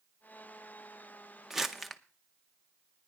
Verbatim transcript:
(no speech)